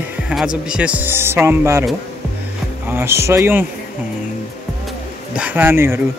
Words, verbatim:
आज विशेष श्रमबार हो। सयौं धरानीहरू